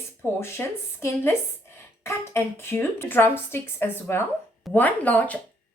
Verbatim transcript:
portions, skinless, cut and cubed, drumsticks as well. One large